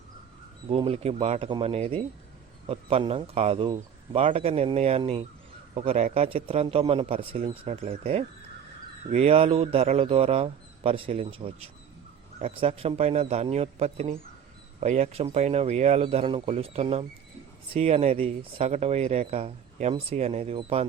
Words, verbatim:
భూములకి బాటకం అనేది ఉత్పన్నం కాదు. బాటక నిర్ణయాన్ని ఒక రేఖాచిత్రంతో మనం పరిశీలించినట్లయితే వ్యయాలు ధరల ద్వారా పరిశీలించవచ్చు. ఎక్స్ అక్షం పైన ధాన్యోత్పత్తిని, వై అక్షం పైన వ్యయాలు ధరను కొలుస్తున్నాం. సి అనేది సగటు వ్యయ రేఖ, ఎంసి అనేది ఉపాంత